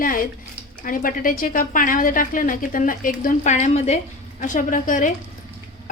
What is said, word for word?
आहेत आणि बटाट्याचे काप पाण्यामध्ये टाकले ना की त्यांना एक दोन पाण्यामध्ये अशा प्रकारे